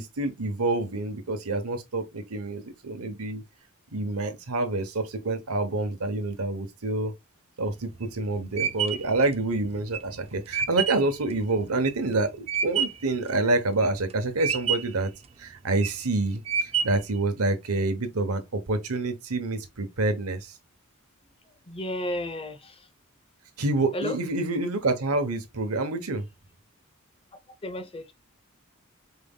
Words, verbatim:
still evolving because he has not stopped making music. So maybe he might have a subsequent albums that you know that will still that will still put him up there. But I like the way you mentioned Ashake. Ashake has also evolved, and the thing is that one thing I like about Ashake, Ashake is somebody that I see that he was like a bit of an opportunity meets preparedness. Yes. He will Hello? if, if you look at how his program, I'm with you. The message.